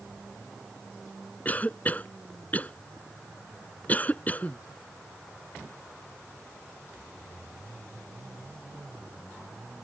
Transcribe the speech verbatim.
(no speech)